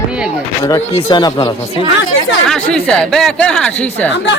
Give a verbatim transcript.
এটা কি চান আপনারা? হাসি চাই, হাসি চাই, ব্যাকে হাসি চাই। আমরা